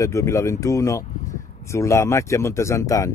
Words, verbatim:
duemilaventuno sulla macchia Monte Sant'Angelo.